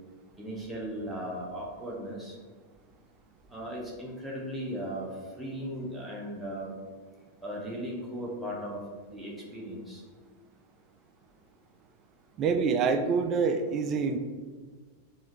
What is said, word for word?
initial uh, awkwardness. Uh, it's incredibly uh, freeing and uh, a really core part of the experience. Maybe I could uh, easy